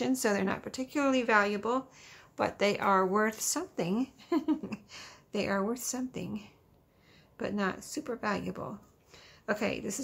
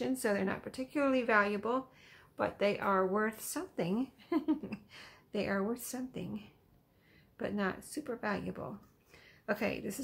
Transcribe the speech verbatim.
so they're not particularly valuable, but they are worth something. They are worth something, but not super valuable. Okay, this is